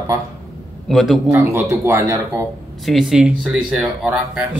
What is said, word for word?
apa? Nggo tuku. Kang nggo tuku anyar kok. Sisi. Selisih ora akeh.